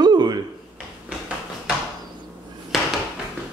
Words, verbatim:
Dude.